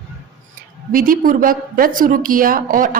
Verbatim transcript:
विधिपूर्वक व्रत शुरू किया और